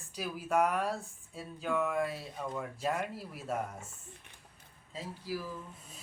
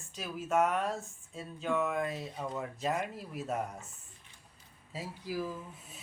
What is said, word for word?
Stay with us. Enjoy our journey with us. Thank you.